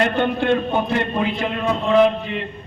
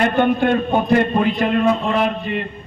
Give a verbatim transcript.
গণতন্ত্রের পথে পরিচালনা করার যে